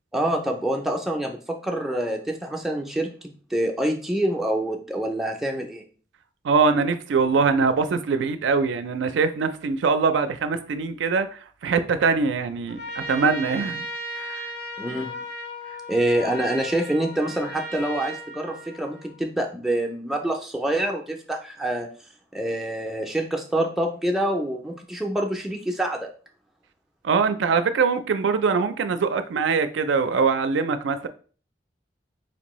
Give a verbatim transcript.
آه، طب هو أنت أصلًا يعني بتفكّر تفتح مثلًا شركة آي تي أو ت والّا هتعمل إيه؟ اه انا نفسي والله، انا باصص لبعيد قوي يعني، انا شايف نفسي ان شاء الله بعد خمس سنين كده في حتة تانية يعني، اتمنى يعني. إمم. آآ أنا أنا شايف إن أنت مثلًا حتى لو عايز تجرّب فكرة ممكن تبدأ بمبلغ صغير وتفتح آآ شركة startup كده، وممكن تشوف برضه شريك يساعدك. اه انت على فكرة ممكن برضو، انا ممكن ازقك معايا كده او اعلمك مثلا.